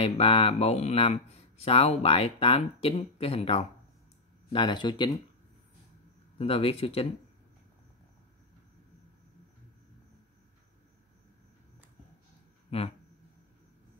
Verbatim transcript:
ba, bốn, năm, sáu, bảy, tám, chín cái hình tròn. Đây là số chín. Chúng ta viết số chín. Nè.